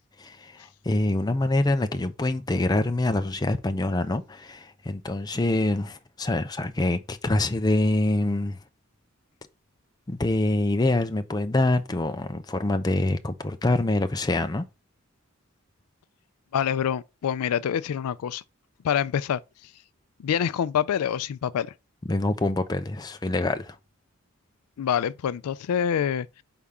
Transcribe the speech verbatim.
Eh, una manera en la que yo pueda integrarme a la sociedad española, ¿no? Entonces, ¿sabes? O sea, ¿qué, qué clase de, de ideas me puedes dar? Tipo, formas de comportarme, lo que sea, ¿no? Vale, bro. Pues mira, te voy a decir una cosa. Para empezar, ¿vienes con papeles o sin papeles? Vengo por papeles, soy legal. Vale, pues entonces